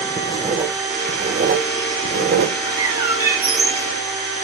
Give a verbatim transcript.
(no speech)